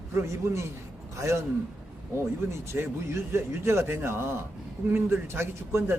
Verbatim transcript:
그럼 이분이 과연 어 이분이 제 유죄, 유죄가 되냐? 국민들 자기 주권자